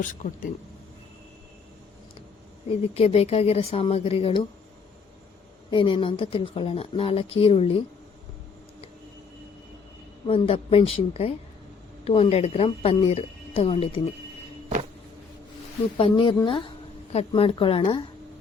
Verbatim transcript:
ತೋರಿಸ್ಕೊಡ್ತೀನಿ. ಇದಕ್ಕೆ ಬೇಕಾಗಿರೋ ಸಾಮಗ್ರಿಗಳು ಏನೇನು ಅಂತ ತಿಳ್ಕೊಳ್ಳೋಣ. ನಾಲ್ಕು ಈರುಳ್ಳಿ, ಒಂದು ದಪ್ಪ ಮೆಣಸಿನ್ಕಾಯಿ, ಟೂ ಹಂಡ್ರೆಡ್ ಗ್ರಾಮ್ ಪನ್ನೀರ್ ತಗೊಂಡಿದ್ದೀನಿ. ಈ ಪನ್ನೀರ್ನ ಕಟ್ ಮಾಡ್ಕೊಳ್ಳೋಣ.